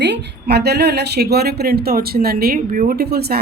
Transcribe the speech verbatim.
మొదలు ఇలా షిగోరి ప్రింట్తో వచ్చిందండి. బ్యూటిఫుల్ శారీ.